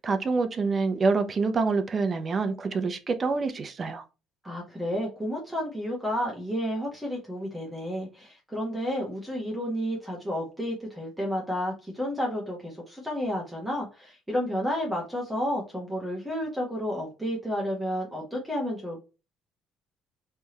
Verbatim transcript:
다중우주는 여러 비누방울로 표현하면 구조를 쉽게 떠올릴 수 있어요. 아, 그래. 고무천 비유가 이해에 확실히 도움이 되네. 그런데 우주 이론이 자주 업데이트 될 때마다 기존 자료도 계속 수정해야 하잖아. 이런 변화에 맞춰서 정보를 효율적으로 업데이트하려면 어떻게 하면 좋을까?